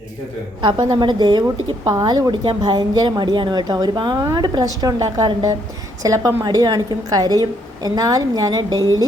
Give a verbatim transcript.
അപ്പം നമ്മുടെ ദേവൂട്ടിക്ക് പാല് കുടിക്കാൻ ഭയങ്കര മടിയാണ് കേട്ടോ. ഒരുപാട് പ്രശ്നം ഉണ്ടാക്കാറുണ്ട്. ചിലപ്പം മടി കാണിക്കും, കരയും. എന്നാലും ഞാൻ ഡെയിലി